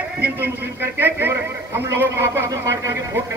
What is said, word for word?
हिंदू मुस्लिम करके और हम लोगों को आपस में बांट करके वोट